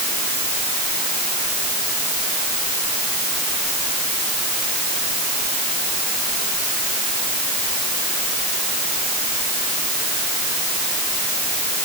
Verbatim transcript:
(no speech)